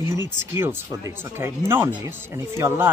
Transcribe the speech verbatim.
You need skills for this, okay? None is, and if you're alive,